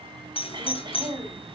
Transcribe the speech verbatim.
Ahem.